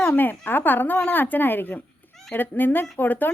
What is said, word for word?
അമ്മേ ആ പറന്നു പോണത് അച്ഛനായിരിക്കും. എടു നിന്ന് കൊടുത്തോണ്ട്